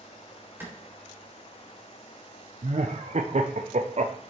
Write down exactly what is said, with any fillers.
(no speech)